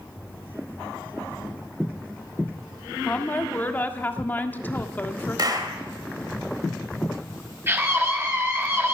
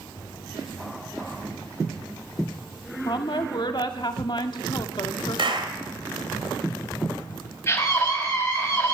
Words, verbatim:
On my word, I have half a mind to telephone for